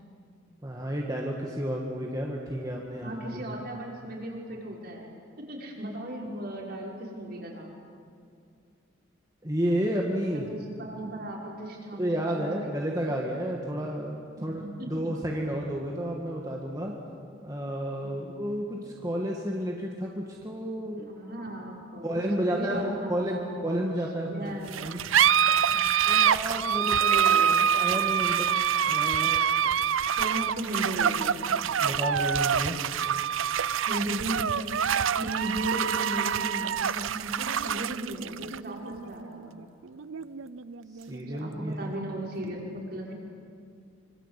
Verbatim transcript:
हाँ, ये डायलॉग किसी और मूवी का है, बट ठीक है, आपने याद हाँ कर किसी लिया। और का है बट उसमें भी वो फिट होता है। बताओ ये डायलॉग किस मूवी का था? ये अपनी, प्रतिष्ठा परंपरा प्रतिष्ठा तो याद है, गले तक आ गया है थोड़ा। थोड़ा दो सेकंड और दोगे तो अब मैं बता दूंगा। अ, वो कुछ कॉलेज से रिलेटेड था कुछ तो। हाँ वायलिन बजाता है वो, यार वायलिन वायलिन बजाता है वो। यार लास्ट बोले तो आया नहीं अभी तक। तुम तो मुझे लगी है। अ, बताओ ये। जिंदगी जिंदगी सीरियल भी है। बता भी ना वो सीरियल बहुत गलत है।